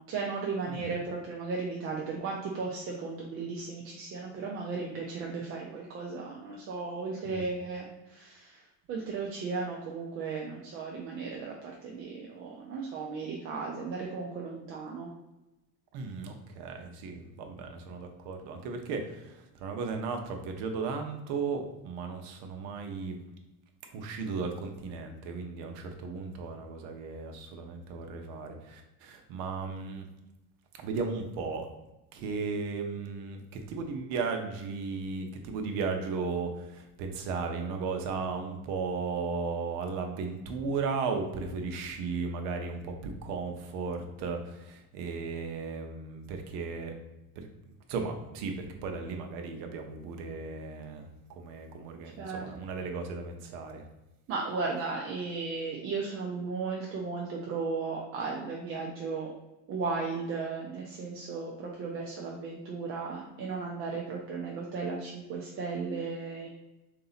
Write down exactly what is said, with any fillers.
Cioè non rimanere proprio magari in Italia, per quanti posti appunto bellissimi ci siano, però magari mi piacerebbe fare qualcosa, non lo so, oltre oltreoceano, comunque, non so, rimanere dalla parte di, o non so, America, Asia, andare comunque lontano. Mm, ok, sì, va bene, sono d'accordo. Anche perché tra una cosa e un'altra ho viaggiato tanto, ma non sono mai uscito dal continente, quindi a un certo punto è una cosa che assolutamente vorrei fare. Ma mm, vediamo un po' che, mm, che tipo di viaggi, che tipo di viaggio pensavi? Una cosa un po' all'avventura o preferisci magari un po' più comfort? E, perché, per- insomma, sì, perché poi da lì magari capiamo pure come, come organ- insomma, Certo. una delle cose da pensare. Ma guarda, eh, io sono molto molto pro al viaggio wild, nel senso proprio verso l'avventura e non andare proprio nell'hotel a cinque stelle